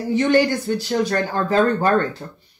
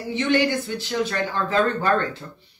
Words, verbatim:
You ladies with children are very worried.